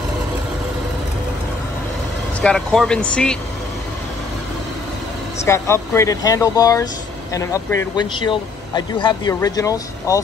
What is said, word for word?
It's got a Corbin seat. It's got upgraded handlebars and an upgraded windshield. I do have the originals also.